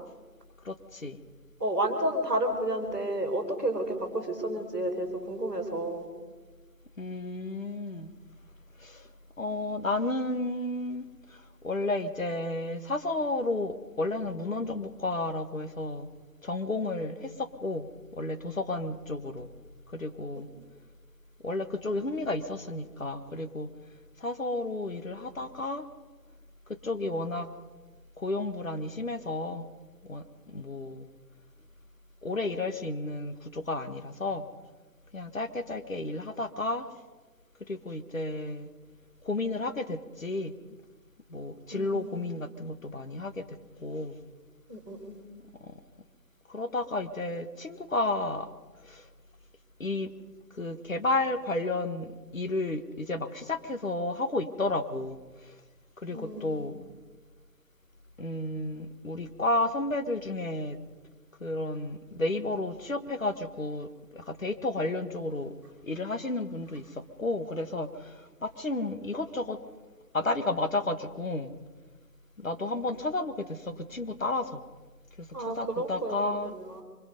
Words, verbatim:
그렇지. 어, 완전 다른 분야인데 어떻게 그렇게 바꿀 수 있었는지에 대해서 궁금해서. 음, 어, 나는 원래 이제 사서로, 원래는 문헌정보과라고 해서 전공을 했었고, 원래 도서관 쪽으로. 그리고 원래 그쪽에 흥미가 있었으니까. 그리고 사서로 일을 하다가 그쪽이 워낙 고용 불안이 심해서 워- 뭐 오래 일할 수 있는 구조가 아니라서 그냥 짧게 짧게 일하다가 그리고 이제 고민을 하게 됐지. 뭐 진로 고민 같은 것도 많이 하게 됐고 음, 음, 음. 그러다가 이제 친구가 이 그 개발 관련 일을 이제 막 시작해서 하고 있더라고. 그리고 또 음, 음, 우리 과 선배들 중에 그런 네이버로 취업해가지고 약간 데이터 관련 쪽으로 일을 하시는 분도 있었고, 그래서 마침 이것저것 아다리가 맞아가지고 나도 한번 찾아보게 됐어. 그 친구 따라서. 그래서 아, 찾아보다가 그렇구나.